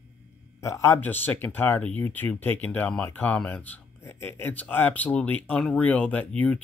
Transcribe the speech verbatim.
I'm just sick and tired of YouTube taking down my comments. It's absolutely unreal that YouTube